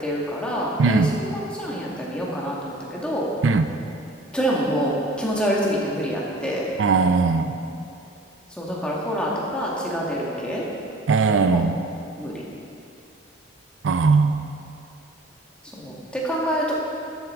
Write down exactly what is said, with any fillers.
ていうから、うん、そんな面白いんやったら見ようかなと思ったけど、うん、それももう気持ち悪すぎて無理やって、うん、そうだからホラーとか血が出る系、うん、無理、うん、そうって考えると